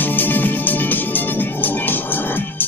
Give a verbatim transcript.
(no speech)